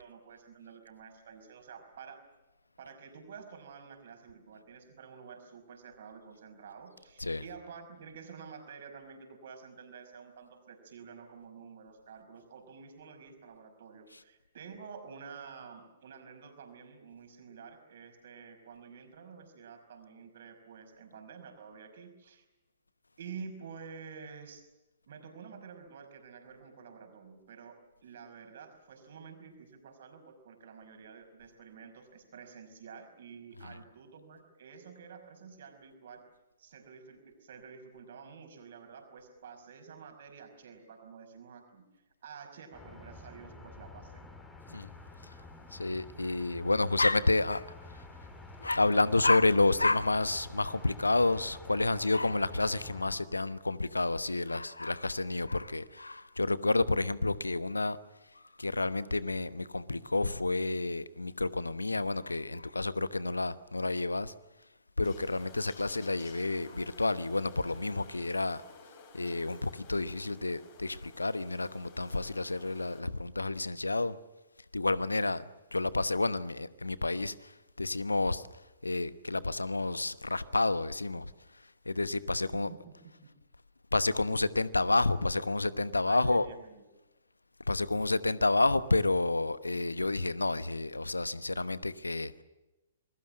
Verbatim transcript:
no puedes entender lo que el maestro está diciendo. O sea, para, para que tú puedas tomar una clase virtual, tienes que estar en un lugar súper cerrado y concentrado. Sí. Y aparte, tiene que ser una materia también que tú puedas entender, sea un tanto flexible, no como números, cálculos, o tú mismo lo dijiste, laboratorio. Tengo una, una anécdota también muy similar. Este, cuando yo entré a la universidad, también entré pues en pandemia todavía aquí. Y pues me tocó una materia virtual que tenía que ver con colaboratorio, pero la verdad fue sumamente difícil pasarlo porque la mayoría de, de experimentos es presencial y al tú tomar eso que era presencial, virtual, se te, se te dificultaba mucho y la verdad pues pasé esa materia a chepa, como decimos aquí, a chepa, como gracias a Dios pues la pasé. Sí, y bueno, justamente hablando sobre los temas más, más complicados, ¿cuáles han sido como las clases que más se te han complicado así de las, de las que has tenido? Porque yo recuerdo, por ejemplo, que una que realmente me, me complicó fue microeconomía, bueno, que en tu caso creo que no la, no la llevas, pero que realmente esa clase la llevé virtual y bueno, por lo mismo que era eh, un poquito difícil de, de explicar y no era como tan fácil hacerle la, las preguntas al licenciado. De igual manera, yo la pasé, bueno, en mi, en mi país decimos eh, que la pasamos raspado, decimos, es decir, pasé con, pasé con un setenta bajo, pasé con un setenta bajo, pasé con un setenta bajo, pero eh, yo dije, no, dije, o sea, sinceramente que